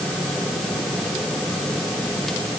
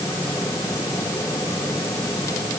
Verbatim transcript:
(no speech)